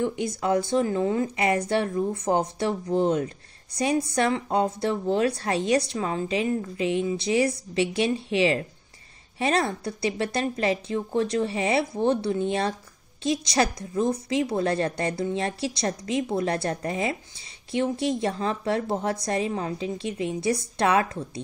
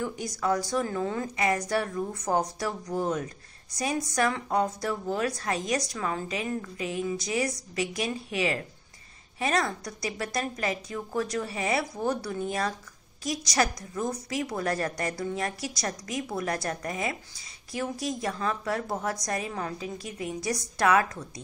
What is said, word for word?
is also known as the roof of the world, since some of the world's highest mountain ranges begin here. है ना, तो Tibetan plateau को जो है वो दुनिया की छत, रूफ भी बोला जाता है, दुनिया की छत भी बोला जाता है, क्योंकि यहाँ पर बहुत सारे माउंटेन की रेंजेस स्टार्ट होती